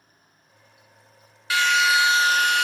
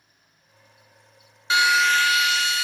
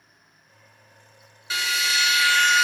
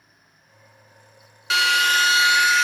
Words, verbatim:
(no speech)